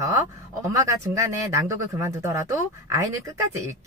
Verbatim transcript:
엄마가 중간에 낭독을 그만두더라도 아이는 끝까지 읽기